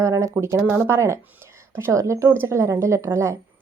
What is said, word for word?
പറയണേ കുടിക്കണം എന്നാണ് പറയണത്. പക്ഷേ ഒരു ലിറ്റർ കുടിച്ചിട്ടല്ല രണ്ട് ലിറ്റർ അല്ലേ.